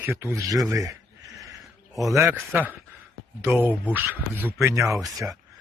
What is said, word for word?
предки тут жили. Олекса Довбуш зупинявся.